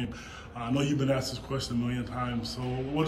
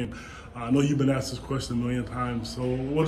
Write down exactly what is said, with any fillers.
I know you've been asked this question a million times. So what